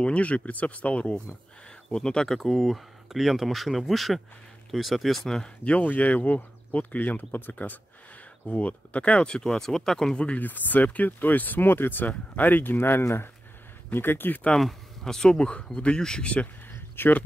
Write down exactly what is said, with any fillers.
ниже, и прицеп стал ровно. Вот, но так как у клиента машина выше, то и, соответственно, делал я его под клиента, под заказ. Вот. Такая вот ситуация. Вот так он выглядит в цепке. То есть смотрится оригинально. Никаких там особых выдающихся черт